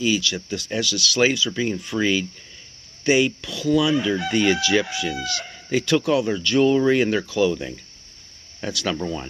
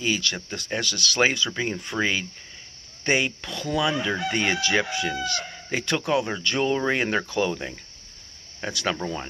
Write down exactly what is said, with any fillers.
Egypt, as the slaves were being freed, they plundered the Egyptians. They took all their jewelry and their clothing. That's number one.